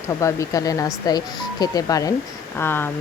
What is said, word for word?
অথবা বিকালে নাস্তায় খেতে পারেন।